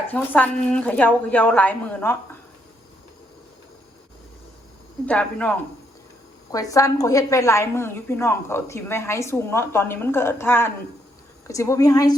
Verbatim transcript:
เช้าสั้นเขย่าเขย่าหลายมือเนาะจ้าพี่น้องข่อยสั้นข่อยเฮ็ดไปหลายมืออยู่พี่น้องเขาทิ่มไว้ให้สูงเนาะตอนนี้มันก็ท่านก็สิบ่มีให้